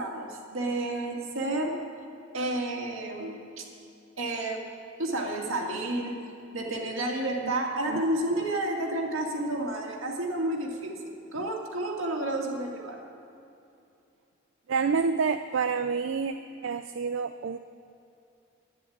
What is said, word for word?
de ser, eh, eh, tú sabes, de salir, de tener la libertad, a la transición de vida de estar trancada siendo madre, ha sido muy difícil. ¿Cómo, cómo tú has logrado sobrellevar? Realmente para mí ha sido un